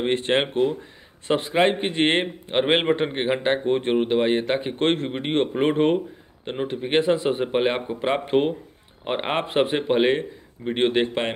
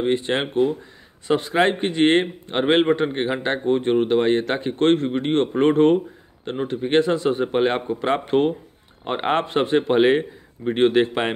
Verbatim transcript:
इस चैनल को सब्सक्राइब कीजिए और बेल बटन के घंटा को जरूर दबाइए ताकि कोई भी वीडियो अपलोड हो तो नोटिफिकेशन सबसे पहले आपको प्राप्त हो और आप सबसे पहले वीडियो देख पाएँ।